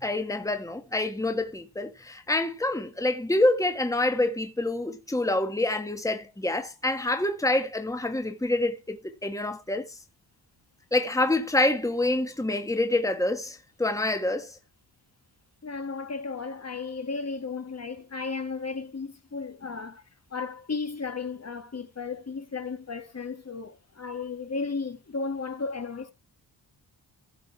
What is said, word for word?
I never know. I ignore the people. And come, like, do you get annoyed by people who chew loudly? And you said yes. And have you tried? Uh, no, have you repeated it, it with anyone of else? Like, have you tried doing to make irritate others, to annoy others? No, not at all. I really don't like. I am a very peaceful uh, or peace-loving uh, people, peace-loving person. So I really don't want to annoy.